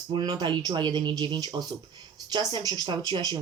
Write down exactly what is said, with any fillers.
Wspólnota liczyła jedynie dziewięć osób. Z czasem przekształciła się